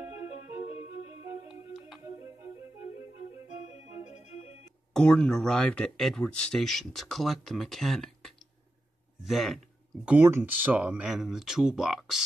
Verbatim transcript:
Gordon arrived at Edwards Station to collect the mechanic. Then, Gordon saw a man in the toolbox